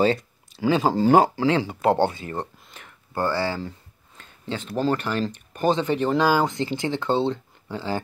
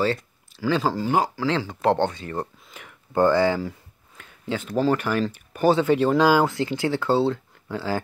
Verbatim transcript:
My name's not, not my name's Bob, obviously, but um, yes, one more time. Pause the video now so you can see the code right there.